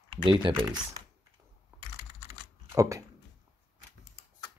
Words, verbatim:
database. اوكي